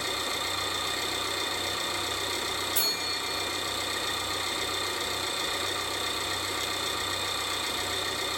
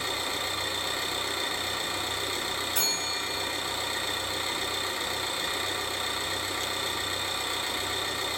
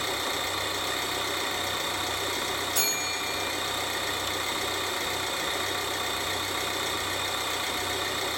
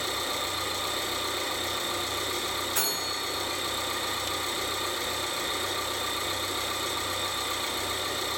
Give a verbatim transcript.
(no speech)